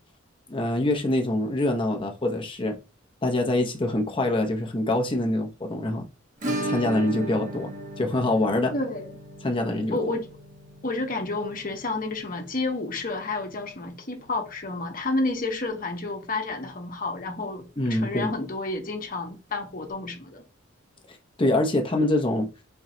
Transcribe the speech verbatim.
呃，越是那种热闹的，或者是大家在一起都很快乐，就是很高兴的那种活动，然后参加的人就比较多，就很好玩的，对，参加的人就多。我我我就感觉我们学校那个什么街舞社，还有叫什么 K-pop 社嘛，他们那些社团就发展的很好，然后成嗯，对员很多，也经常办活动什么的。对，而且他们这种